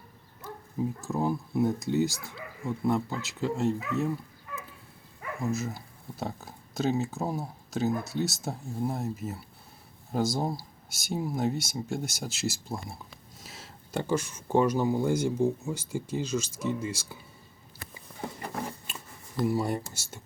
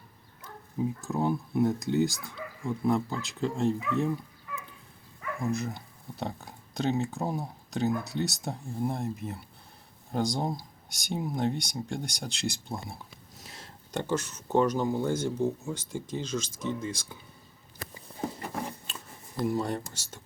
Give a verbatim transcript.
Micron, Netlist, одна пачка ай бі ем. Отже, отак. три мікрона, три Нетліста і одна ай бі ем. Разом сім на вісім, п'ятдесят шість планок. Також в кожному лезі був ось такий жорсткий диск. Він має ось таку